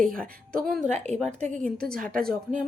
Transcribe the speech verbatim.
হয়। তো বন্ধুরা এবার থেকে কিন্তু ঝাঁটা যখনই